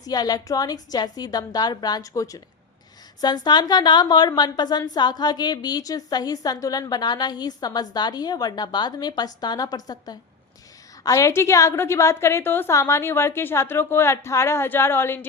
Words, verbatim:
या इलेक्ट्रॉनिक्स जैसी दमदार ब्रांच को चुनें। संस्थान का नाम और मनपसंद शाखा के बीच सही संतुलन बनाना ही समझदारी है, वरना बाद में पछताना पड़ सकता है। आई आई टी के आंकड़ों की बात करें तो सामान्य वर्ग के छात्रों को अठारह हजार ऑल इंडिया